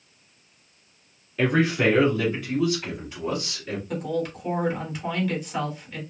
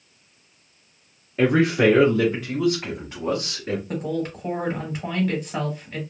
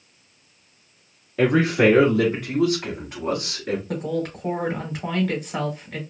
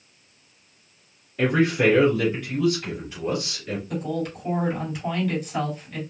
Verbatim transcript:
Every fair liberty was given to us. Ev- The gold cord untwined itself. It